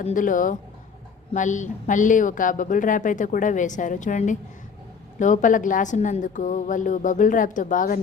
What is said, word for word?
అందులో మళ్ళీ మళ్ళీ ఒక బబుల్ ర్యాప్ అయితే కూడా వేశారు. చూడండి, లోపల గ్లాస్ ఉన్నందుకు వాళ్ళు బబుల్ ర్యాప్తో బాగా